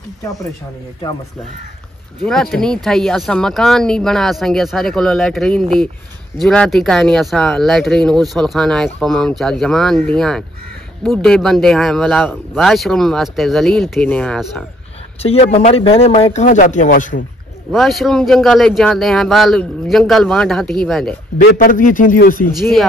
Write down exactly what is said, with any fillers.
क्या परेशानी है, क्या मसला है? जरूरत नहीं थी, असा मकान नहीं बना संगे, सारे को लैटरीन दी जरूरत ही का नहीं, असा लैटरीन गुसल खाना एक पमाम चाक जमान दिया, बूढ़े बंदे हैं वाला वाशरूम वास्ते जलील थी ने हैं असा। अच्छा ये हमारी बहनें माएँ कहाँ जाती हैं वाशरूम? वाशरूम जंगल जाते हैं, बाल जंगल वहाँ ढाती ही बंदे बेपर्दगी थी दी उसी जी।